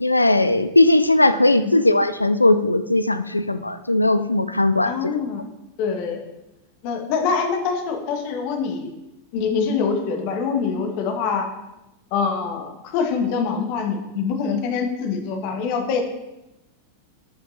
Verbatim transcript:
因为毕竟现在可以自己完全做主，自己想吃什么，就没有父母看管这种。啊，对，那那那哎，那但是但是如果你你你是留学对吧？如果你留学的话，呃，课程比较忙的话，你你不可能天天自己做饭，因为要备